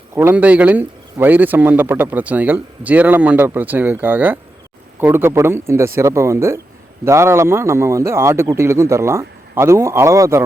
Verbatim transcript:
குழந்தைகளின் வயிறு சம்பந்தப்பட்ட பிரச்சனைகள், ஜீரண மண்டல பிரச்சனைகளுக்காக கொடுக்கப்படும் இந்த சிறப்பை வந்து தாராளமாக நம்ம வந்து ஆட்டுக்குட்டிகளுக்கும் தரலாம். அதுவும் அளவாக தரணும்.